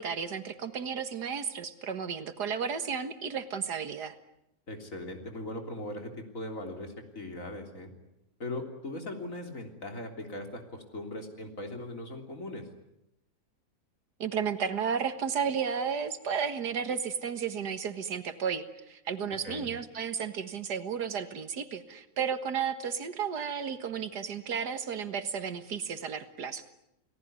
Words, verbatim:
comunitarios entre compañeros y maestros, promoviendo colaboración y responsabilidad. Excelente, es muy bueno promover ese tipo de valores y actividades, ¿eh? Pero, ¿tú ves alguna desventaja de aplicar estas costumbres en países donde no son comunes? Implementar nuevas responsabilidades puede generar resistencia si no hay suficiente apoyo. Algunos Ok. niños pueden sentirse inseguros al principio, pero con adaptación gradual y comunicación clara suelen verse beneficios a largo plazo.